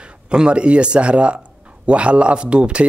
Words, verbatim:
عمر إيه السهرة وحل أفضوبتي